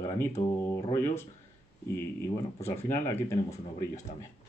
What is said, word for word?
granito rollos y, y bueno, pues al final aquí tenemos unos brillos también.